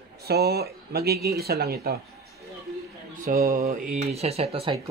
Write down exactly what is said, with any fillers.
So, magiging isa lang ito. So, i-set aside ko